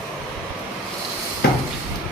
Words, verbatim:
(no speech)